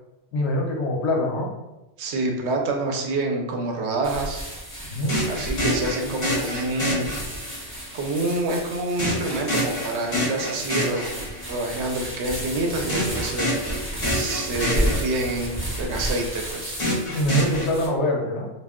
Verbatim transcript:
Me imagino que como plátano, ¿no? Sí, plátano así en como rodajas, Ujú. así que se hace como un, como un, es como un instrumento como para irlas así ro- rodajeando, que queden finitas y después se, se fríen en, en aceite, pues. Me imagino que plátano verde, ¿no?